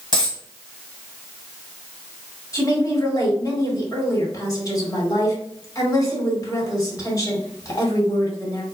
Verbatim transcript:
She made me relate many of the earlier passages of my life and listen with breathless attention to every word of the narrative.